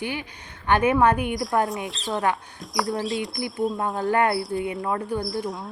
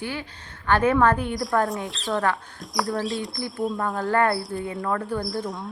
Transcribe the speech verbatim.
ஊற்றி. அதே மாதிரி இது பாருங்கள் எக்ஸோரா, இது வந்து இட்லி பூம்பாங்கள்ல, இது என்னோடது வந்து ரொம்ப